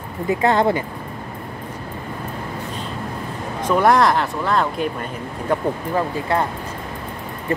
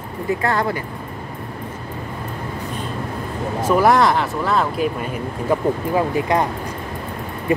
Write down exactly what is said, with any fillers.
ดูเดก้าป่ะเนี่ยโซล่าอ่ะโซล่าโอเคหมายเห็นเห็นกระปุกนี่ว่าดูเดก้า